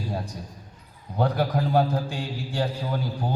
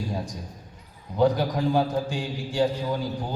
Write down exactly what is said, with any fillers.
છે વર્ગખંડમાં થતી વિદ્યાર્થીઓની